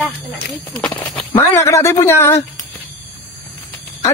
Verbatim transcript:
Kena tipu. Mana kena tipunya?